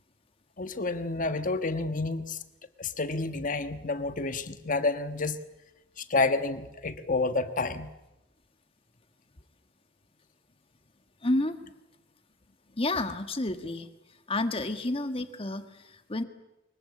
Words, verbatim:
Also, when uh, without any meaning, st- steadily denying the motivation rather than just straggling it over the time. Mm-hmm. Yeah, absolutely. And uh, you know, like uh, when